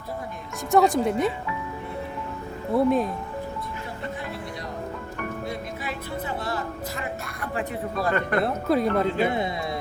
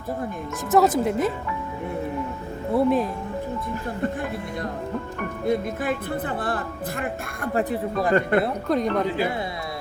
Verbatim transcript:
십자가네요. 십자가쯤 됐니? 네. 어메. 진짜 미카엘입니다. 미카엘 천사가 차를 딱 받쳐줄 것 같은데요? 그러게 말이에요. 네.